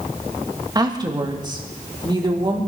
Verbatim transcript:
Afterwards, neither one